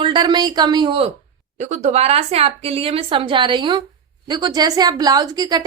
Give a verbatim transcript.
Shoulder में ही कमी हो, देखो दोबारा से आपके लिए मैं समझा रही हूँ। देखो जैसे आप ब्लाउज की कटिंग